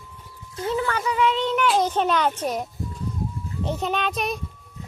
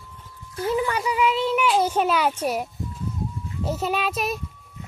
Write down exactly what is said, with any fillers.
তিন মাথাধারী না এইখানে আছে, এইখানে আছে